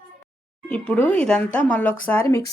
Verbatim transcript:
ఇప్పుడు ఇదంతా మళ్ళీ ఒకసారి మిక్స్